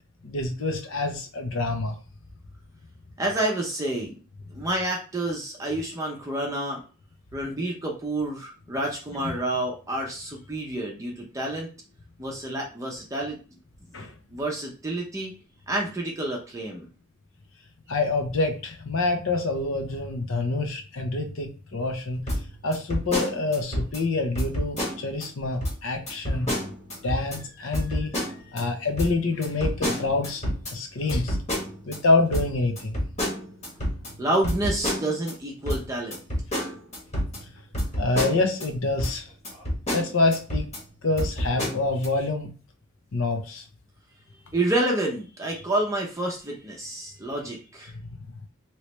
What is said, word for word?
discussed as a drama. As I was saying, my actors Ayushman Khurrana, Ranbir Kapoor, Rajkumar Rao are superior due to talent, versali- versatility, versatility and critical acclaim. I object. My actors Allu Arjun, Dhanush, and Hrithik Roshan are super uh, superior due to charisma, action, dance, and the uh, ability to make the crowds screams without doing anything. Loudness doesn't equal talent. Uh, yes, it does. That's why speakers have uh, volume knobs. Irrelevant. I call my first witness. Logic.